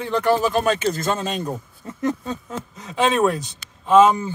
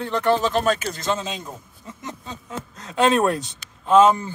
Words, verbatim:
Look how, look how Mike is. He's on an angle. Anyways, um...